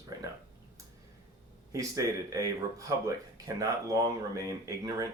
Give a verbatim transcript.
right now. He stated, "A republic cannot long remain ignorant